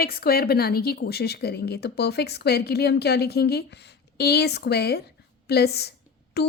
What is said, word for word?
Perfect square बनाने की कोशिश करेंगे। तो परफेक्ट स्क्वायर के लिए हम क्या लिखेंगे, ए स्क्वायर प्लस टू